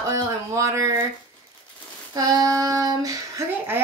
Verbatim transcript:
oil and water. Um, okay, I